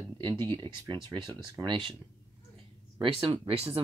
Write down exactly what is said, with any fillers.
indeed experience racial discrimination. Racism, racism